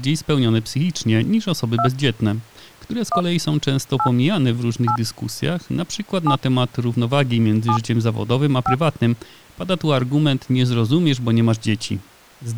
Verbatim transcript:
bardziej spełnione psychicznie niż osoby bezdzietne, które z kolei są często pomijane w różnych dyskusjach, na przykład na temat równowagi między życiem zawodowym a prywatnym. Pada tu argument: nie zrozumiesz, bo nie masz dzieci.